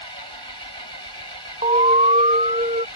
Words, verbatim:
(no speech)